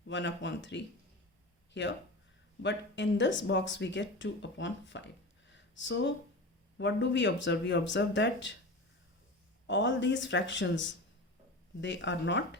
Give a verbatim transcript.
one upon three here, but in this box we get two upon five. So what do we observe? We observe that all these fractions, they are not